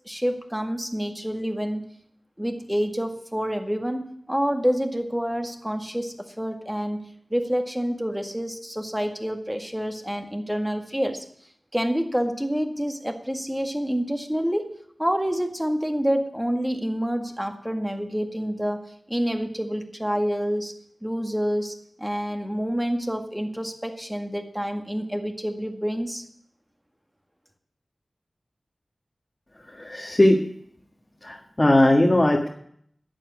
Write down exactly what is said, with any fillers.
shift comes naturally when with age of for everyone, or does it requires conscious effort and reflection to resist societal pressures and internal fears? Can we cultivate this appreciation intentionally, or is it something that only emerges after navigating the inevitable trials, losers, and moments of introspection that time inevitably brings? See, uh, you know, I